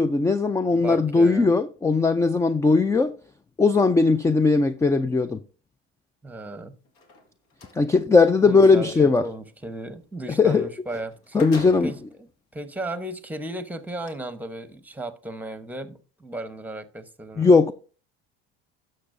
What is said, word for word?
Ne zaman onlar Bak doyuyor, ya. onlar ne zaman doyuyor, o zaman benim kedime yemek verebiliyordum. Ha. Yani kedilerde de böyle bir şey var. Olmuş, kedi dışlanmış bayağı. Tabii canım. Peki, peki abi hiç kediyle köpeği aynı anda bir şey yaptın mı evde barındırarak besledin mi? Yok.